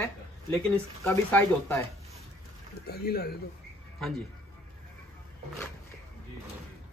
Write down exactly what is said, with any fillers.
लेकिन इसका भी साइज होता है। हाँ जी।